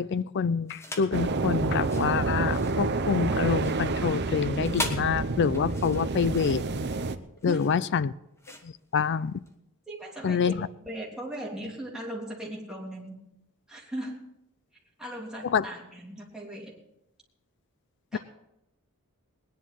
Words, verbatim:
เป็นคนดูเป็นคนแบบว่าควบคุมอารมณ์คอนโทรลตัวเองได้ดีมาก หรือว่าเพราะว่าไปเวท หรือว่าฉันบ้าง จริงมันจะฉันไม่เล่นเกี่ยวกับเวท เพราะเวทนี่คืออารมณ์จะเป็นอีกลมหนึ่ง อารมณ์จะปกติต่างกันถ้าไปเวท